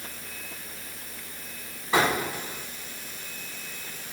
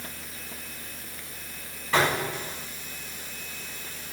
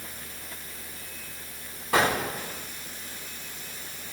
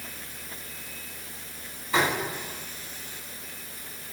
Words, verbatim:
(no speech)